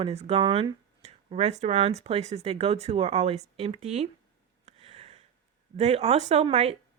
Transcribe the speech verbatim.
one is gone. Restaurants, places they go to are always empty. They also might